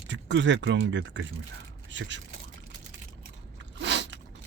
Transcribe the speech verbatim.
뒤끝에 그런 게 느껴집니다. 쉑쉑.